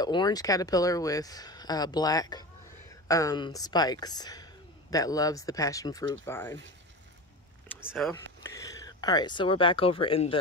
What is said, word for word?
Orange caterpillar with uh, black um, spikes that loves the passion fruit vine. So, all right, so we're back over in the